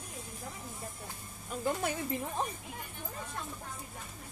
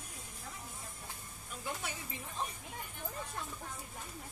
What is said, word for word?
Ang gamay, may binuo. Wala siyang